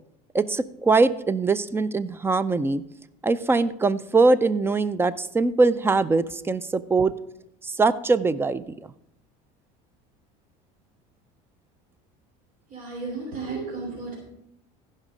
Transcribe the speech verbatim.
It's a quiet investment in harmony. I find comfort in knowing that simple habits can support such a big idea. Yeah, you know that comfort